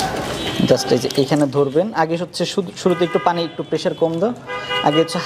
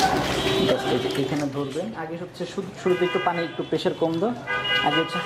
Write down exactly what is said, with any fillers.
just এখানে ধরবেন, আগে হচ্ছে শুরুতে একটু পানি একটু প্রেশার কম দাও, আগে হচ্ছে